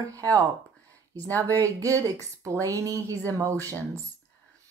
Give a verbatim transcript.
help. He's not very good explaining his emotions.